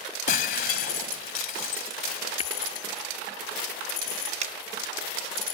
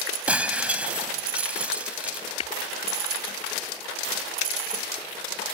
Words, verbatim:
(no speech)